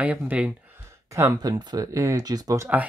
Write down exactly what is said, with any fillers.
I haven't been camping for ages, but I